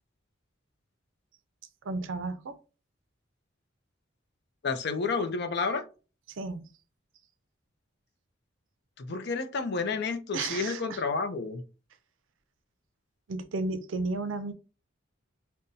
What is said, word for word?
Con trabajo. ¿Estás segura? Última palabra. Sí. ¿Tú por qué eres tan buena en esto? Sí, es el contrabajo. Teni- tenía una amiga